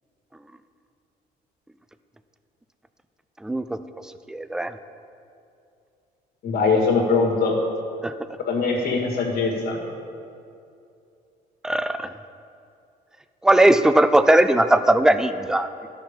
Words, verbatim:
Mm, cosa ti posso chiedere? Vai, io sono pronto. Con la mia infinita saggezza. Eh, Qual è il superpotere di una tartaruga ninja?